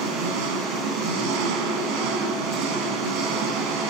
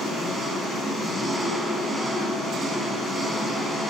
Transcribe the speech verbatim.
(no speech)